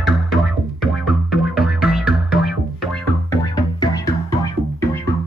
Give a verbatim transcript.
(no speech)